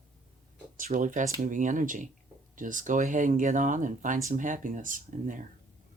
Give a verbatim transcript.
It's really fast-moving energy. Just go ahead and get on and find some happiness in there.